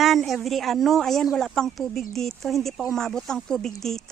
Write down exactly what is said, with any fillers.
Every ano, ayan, wala pang tubig dito. Hindi pa umabot ang tubig dito.